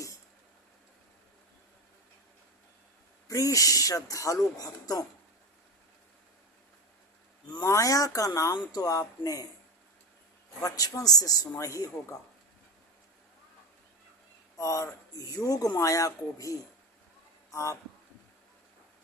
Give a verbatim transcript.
प्रिय श्रद्धालु भक्तों, माया का नाम तो आपने बचपन से सुना ही होगा और योग माया को भी आप